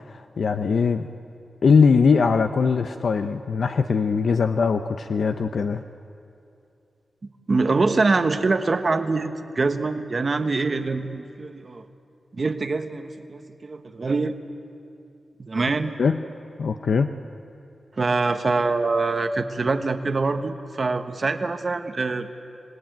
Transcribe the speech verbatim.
يعني ايه إيه اللي يليق على كل ستايل من ناحية الجزم بقى والكوتشيات وكده؟ م- بص انا المشكله بصراحه عندي حته جزمه، يعني عندي ايه اللي- المشكله دي اه جبت جزمه يا باشا كلاسيك كده وكانت غاليه زمان. ايه. اوكي. ف ف كانت لبدله كده برضو، فساعتها مثلا